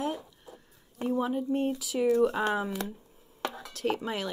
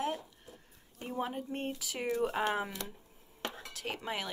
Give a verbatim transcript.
You wanted me to um, tape my like